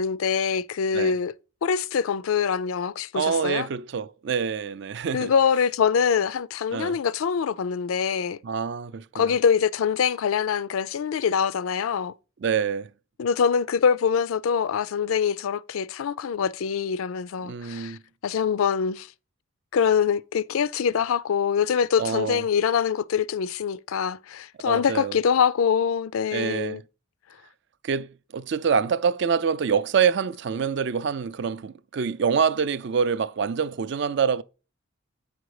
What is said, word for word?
근데 네. 그 포레스트 검프라는 영화 혹시 어 예 보셨어요? 그렇죠. 네네. 그거를 저는 한 예. 작년인가 처음으로 봤는데 아 그러셨구나. 거기도 이제 전쟁 관련한 그런 씬들이 나오잖아요. 네. 그래서 저는 그걸 보면서도 '아 전쟁이 저렇게 참혹한 거지.' 이러면서 음. 다시 한번 그런 그 깨우치기도 하고 요즘에 또 어. 전쟁이 일어나는 곳들이 좀 있으니까 좀 맞아요. 안타깝기도 하고 네. 예. 그게 어쨌든 안타깝긴 하지만 또 역사의 한 장면들이고 한 그런 부 그 영화들이 그거를 막 완전 고증한다라고